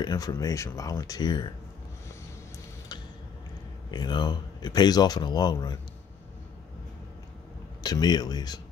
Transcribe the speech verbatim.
information, volunteer. You know, it pays off in the long run. To me, at least.